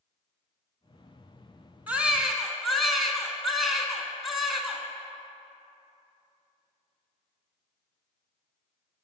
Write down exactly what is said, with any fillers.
(no speech)